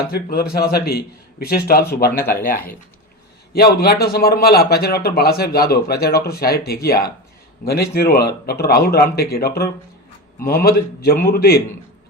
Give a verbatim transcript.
तांत्रिक प्रदर्शनासाठी विशेष स्टॉल्स उभारण्यात आलेले आहेत। या उद्घाटन समारंभाला प्राचार्य डॉक्टर बाळासाहेब जाधव, प्राचार्य डॉक्टर शाहीर ठेकिया, गणेश निर्वळ, डॉक्टर राहुल रामटेके, डॉक्टर मोहम्मद जमुरुद्दीन,